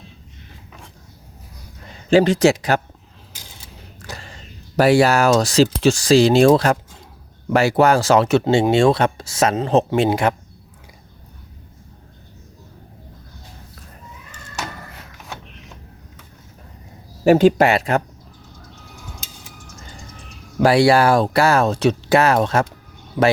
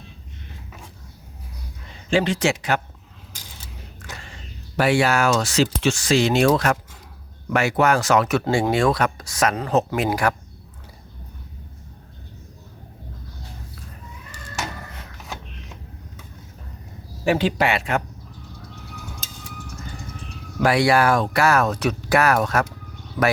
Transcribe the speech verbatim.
เล่มที่เจ็ดครับใบยาว สิบจุดสี่ นิ้วครับใบกว้าง สองจุดหนึ่ง นิ้วครับสันหกมิลครับเล่มที่แปดครับใบยาว เก้าจุดเก้า ครับ